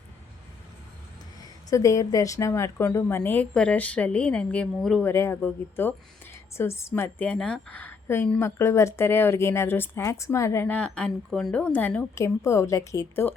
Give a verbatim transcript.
So ದೇವ್ರ ದರ್ಶನ ಮಾಡಿಕೊಂಡು ಮನೆಗೆ ಬರೋಷ್ಟರಲ್ಲಿ ನನಗೆ ಮೂರುವರೆ ಆಗೋಗಿತ್ತು. ಸೊ ಮಧ್ಯಾಹ್ನ ಸೊ ಇನ್ನು ಮಕ್ಕಳು ಬರ್ತಾರೆ, ಅವ್ರಿಗೇನಾದರೂ ಸ್ನ್ಯಾಕ್ಸ್ ಮಾಡೋಣ ಅಂದ್ಕೊಂಡು ನಾನು ಕೆಂಪು ಅವಲಕ್ಕಿ ಇತ್ತು